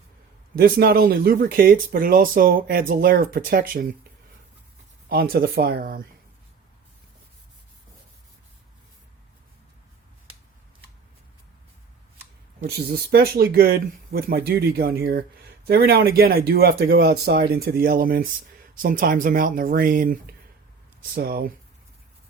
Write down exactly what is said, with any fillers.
This not only lubricates, but it also adds a layer of protection onto the firearm. Which is especially good with my duty gun here. So every now and again I do have to go outside into the elements. Sometimes I'm out in the rain. So